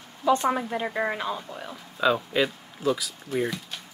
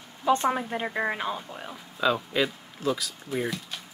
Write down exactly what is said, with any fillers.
balsamic vinegar and olive oil. Oh, it looks weird.